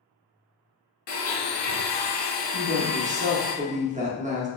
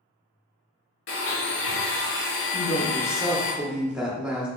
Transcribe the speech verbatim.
You don't yourself believe that last